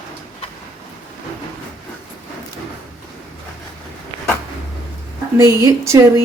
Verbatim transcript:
നെയ്യ് ചെറിയ